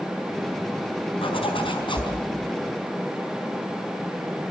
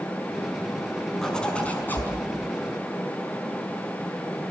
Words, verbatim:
(no speech)